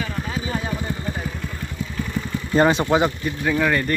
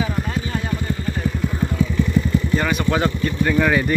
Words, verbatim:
yang sok pojok kita dengan ready